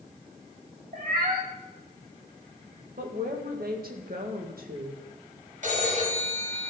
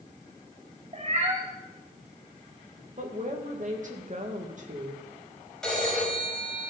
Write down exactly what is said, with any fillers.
But where were they to go to?